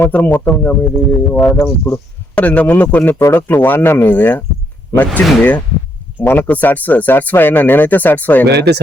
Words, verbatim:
సంవత్సరం మొత్తం ఇది వాడదాం. ఇప్పుడు ఇంతకుముందు కొన్ని ప్రోడక్ట్లు వాడినాం, ఇవి నచ్చింది, మనకు సాటిస్ఫై సాటిస్ఫై అయినా నేనైతే సాటిస్ఫై అయినా.